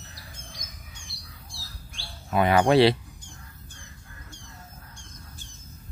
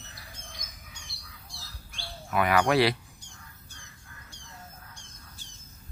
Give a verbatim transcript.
Hồi hộp cái gì?